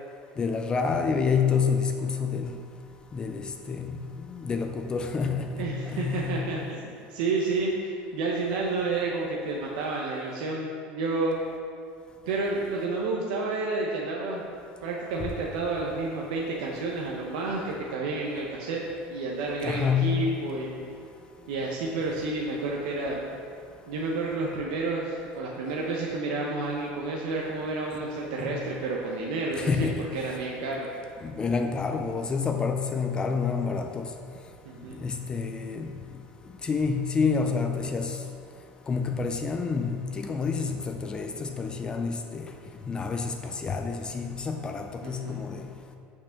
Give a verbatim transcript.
de la radio y ahí todo su discurso del, del, este, del locutor. Sí, sí, y al final no era como que te mataba la emoción. Yo, pero lo que no me gustaba era de que andaba prácticamente atado a las mismas veinte canciones, a lo más que te cabían en el cassette y andar en el equipo y, y así, pero sí, me acuerdo que era, yo me acuerdo que los primeros, o las primeras veces que mirábamos a alguien con eso era como ver a un extraterrestre, pero con dinero, ¿sí? Porque era bien caro. Eran caros, esos aparatos eran caros, no eran baratos. Uh-huh. Este, sí, sí, o sea, decías, como que parecían, sí, como dices, extraterrestres, parecían este, naves espaciales, así, ese aparato, pues como de